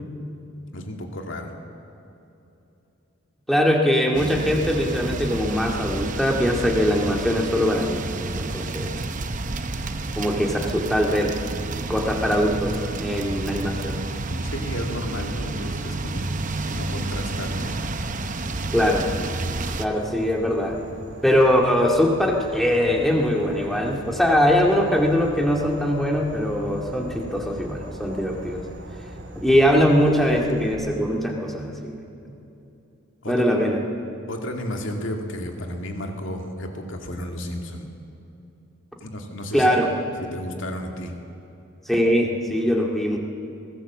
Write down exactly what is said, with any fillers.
Es un poco raro. Claro, es que mucha gente, principalmente como más adulta, piensa que la animación es solo para niños. Entonces, como que se asusta al ver cosas para adultos en animación. Sí, es normal. Claro, claro, sí, es verdad. Pero South Park eh, es muy bueno igual. O sea, hay algunos capítulos que no son tan buenos, pero son chistosos igual, son divertidos. Y hablan muchas veces por muchas cosas así. Vale la pena. Otra animación que, que para mí marcó época fueron Los Simpsons. No, no sé claro. si, si te gustaron a ti. Sí, sí, yo los vi.